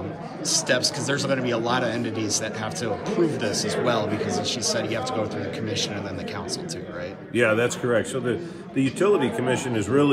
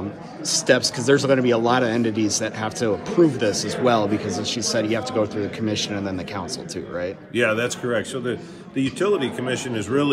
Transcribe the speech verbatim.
steps, because there's going to be a lot of entities that have to approve this as well, because as she said, you have to go through the commission and then the council too, right? Yeah, that's correct. So the, the utility commission is really